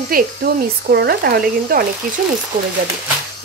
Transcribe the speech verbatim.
কিন্তু একটুও মিস করো না, তাহলে কিন্তু অনেক কিছু মিস করে যাবে।